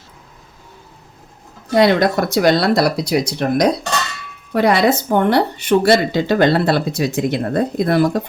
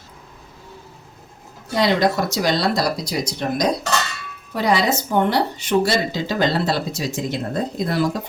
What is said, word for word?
ഞാനിവിടെ കുറച്ച് വെള്ളം തിളപ്പിച്ച് വെച്ചിട്ടുണ്ട്. ഒരു അര സ്പൂണ് ഷുഗർ ഇട്ടിട്ട് വെള്ളം തിളപ്പിച്ച് വെച്ചിരിക്കുന്നത്. ഇത് നമുക്ക്